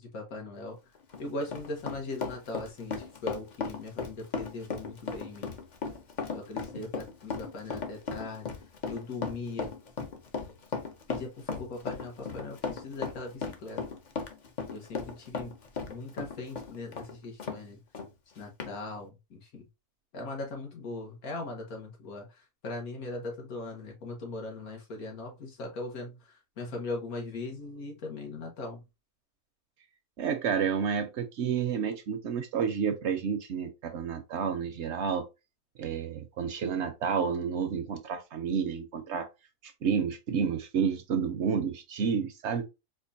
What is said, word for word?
de Papai Noel. Eu gosto muito dessa magia do Natal, assim, acho que foi algo que minha família preservou muito bem em mim. Eu acreditei no Papai Noel até tarde, eu dormia, pedia por favor Papai Noel, Papai Noel, eu preciso daquela bicicleta. Eu sempre tive muita fé nessas questões, né? De Natal, enfim. É uma data muito boa, é uma data muito boa. Pra mim, é a melhor data do ano, né? Como eu tô morando lá em Florianópolis, só acabo vendo minha família algumas vezes e também no Natal. É, cara, é uma época que remete muita nostalgia pra gente, né, cara? O Natal, no geral, é, quando chega Natal, Ano Novo, encontrar a família, encontrar os primos, primas, filhos de todo mundo, os tios, sabe?